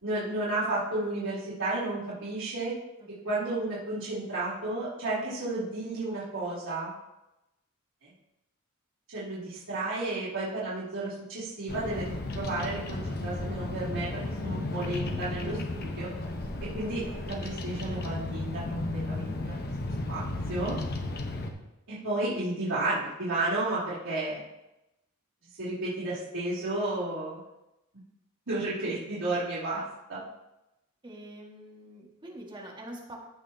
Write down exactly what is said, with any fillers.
Non non ha fatto l'università e non capisce che quando uno è concentrato, ceh anche solo digli una cosa eh, ceh lo distrae e poi per la mezz'ora successiva deve ritrovare la concentrazione, per me perché sono un po' lenta nello studio e quindi la PlayStation l'ho bandita, non deve avere questo spazio. E poi il divano, il divano ma perché se ripeti da steso non ripeti, dormi e basta. Ehm, quindi ceh no è uno spa